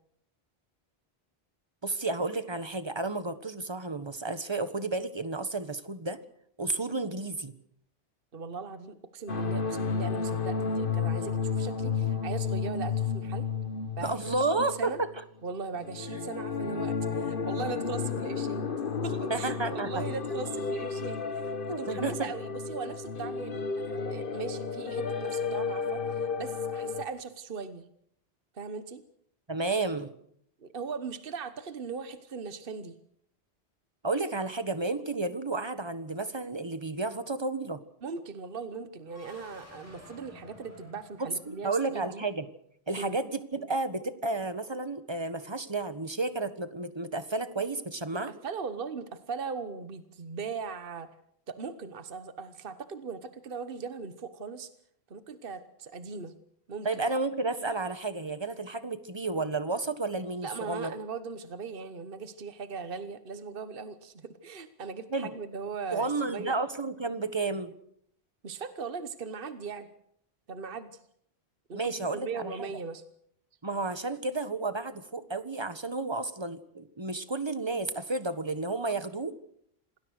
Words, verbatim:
بصي هقول لك على حاجه، انا ما جاوبتوش بصراحه من مصر، انا اسفه، وخدي بالك ان اصلا البسكوت ده اصوله انجليزي. والله العظيم اقسم بالله اقسم بالله انا ما صدقت انت، كان عايزاكي تشوفي شكلي عيله صغيره لقيته في محل بعد عشرين الله. سنه. والله بعد عشرين سنه عارفه ان هو والله لا تخلصي في القرشين. والله لا تخلصي في القرشين. كنت متحمسه قوي. بصي هو نفس الطعم يعني، ماشي في حته نفس الطعم عارفه، بس حاساه انشف شويه. فاهمه انت؟ تمام. هو مش كده، اعتقد ان هو حته النشفان دي. اقول لك على حاجه، ما يمكن يا لولو قاعد عند مثلا اللي بيبيع فتره طويله. ممكن والله ممكن يعني. انا المفروض ان الحاجات اللي بتتباع في المحلات اللي بصي ليها هقول لك سنين على دي. حاجه، الحاجات دي بتبقى بتبقى مثلا آه، ما فيهاش لعب، مش هي كانت مت- مت- متقفله كويس متشمعه. متقفله والله متقفله وبتتباع. ط- ممكن اصل أصل اعتقد وانا فاكره كده الراجل جابها من فوق خالص، فممكن كانت قديمه طيب ممكن. انا ممكن اسال على حاجه، هي كانت الحجم الكبير ولا الوسط ولا الميني لا ما انا الصغنن؟ انا برضه مش غبيه يعني، لما اجي اشتري حاجه غاليه لازم اجاوب الاول. انا جبت حجم حلو. اللي هو الصغنن ده الصغير. اصلا كان بكام؟ مش فاكره والله، بس كان معدي يعني، كان معدي ممكن ماشي، هقول لك ثلاثمية على اربعمية حاجه، مثلا. ما هو عشان كده هو بعد فوق قوي، عشان هو اصلا مش كل الناس افوردبل ان هم ياخدوه.